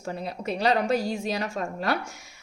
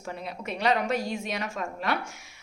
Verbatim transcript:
பண்ணுங்கள். ஓகேங்களா, ரொம்ப ஈஸியான ஃபார்முலா.